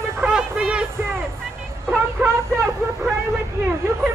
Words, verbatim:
Across the nation. Come talk to us. We'll pray with you. You can